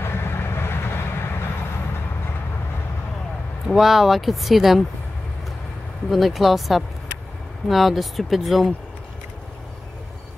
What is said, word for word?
Wow, I could see them. I'm gonna close up now, the stupid zoom.